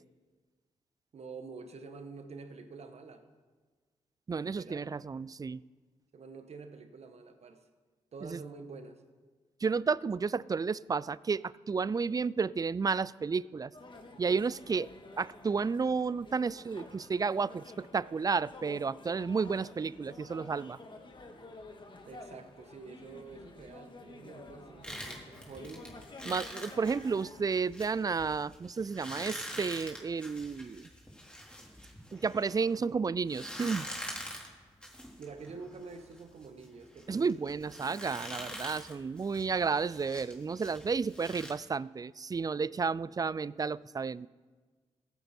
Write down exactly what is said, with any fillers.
No mucho, ese man no tiene película mala, No, en eso tienes literal. razón, sí. Ese man no tiene película mala, parce. Todas son muy buenas. Yo he notado que muchos actores les pasa que actúan muy bien, pero tienen malas películas. Y hay unos que actúan no, no tan es, que usted diga, wow, qué espectacular, pero actúan en muy buenas películas y eso lo salva. Exacto, sí, eso, eso es real. Más, por ejemplo, usted vean a, ¿cómo se llama este? El, el que aparecen son como niños. Mira que yo nunca me he visto Son como niños. Es muy buena saga, la verdad, son muy agradables de ver. Uno se las ve y se puede reír bastante, si no le echa mucha mente a lo que está viendo.